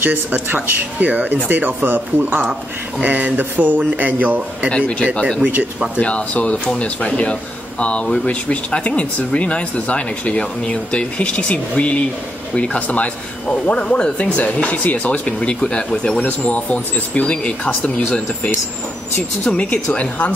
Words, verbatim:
just a touch here instead yep. of a pull up, mm. and the phone and your add, add, widget, add, button. Add widget button. Yeah, so the phone is right here, uh, which which I think it's a really nice design actually. I mean, the H T C really. really customized. One of, one of the things that H T C has always been really good at with their Windows Mobile phones is building a custom user interface to, to, to make it to enhance